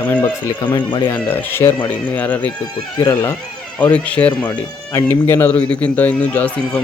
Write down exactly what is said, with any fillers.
Comment ಬಾಕ್ಸಲ್ಲಿ comment ಮಾಡಿ and share ಮಾಡಿ. ಇನ್ನೂ ಯಾರ್ಯಾರಿಗೆ ಗೊತ್ತಿರಲ್ಲ ಅವ್ರಿಗೆ ಶೇರ್ ಮಾಡಿ. ಆ್ಯಂಡ್ ನಿಮ್ಗೇನಾದರೂ ಇದಕ್ಕಿಂತ ಇನ್ನೂ ಜಾಸ್ತಿ ಇನ್ಫಾರ್ಮೇಷನ್